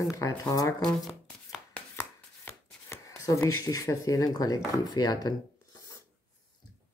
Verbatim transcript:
Drei Tage. So wichtig für Seelenkollektiv werden.